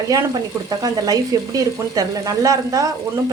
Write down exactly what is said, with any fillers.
கல்யாணம் பண்ணி கொடுத்தாக்கா அந்த லைஃப் எப்படி இருக்கும்னு தெரில. நல்லா இருந்தால் ஒன்றும்